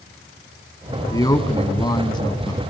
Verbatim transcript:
The opening lines are black.